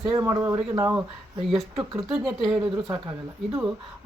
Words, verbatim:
ಸೇವೆ ಮಾಡುವವರಿಗೆ ನಾವು ಎಷ್ಟು ಕೃತಜ್ಞತೆ ಹೇಳಿದರೂ ಸಾಕಾಗಲ್ಲ. ಇದು